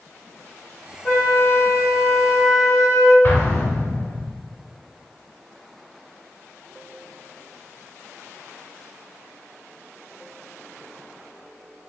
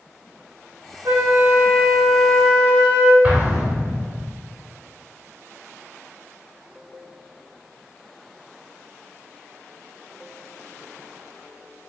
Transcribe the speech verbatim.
(no speech)